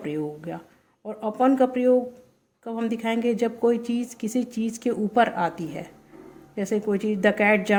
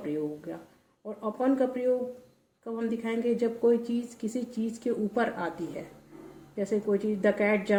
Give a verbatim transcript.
प्रयोग हो गया। और अपॉन का प्रयोग कब हम दिखाएंगे, जब कोई चीज़ किसी चीज़ के ऊपर आती है। जैसे कोई चीज़ द कैट जंप